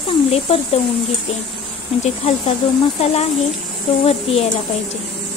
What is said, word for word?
चांगले परतवून घेते, म्हणजे खालचा जो मसाला आहे तो वरती यायला पाहिजे।